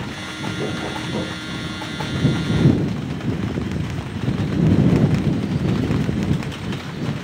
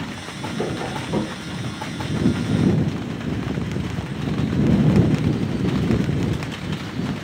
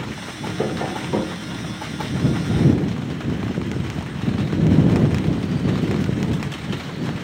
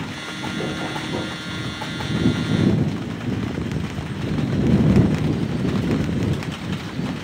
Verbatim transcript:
(no speech)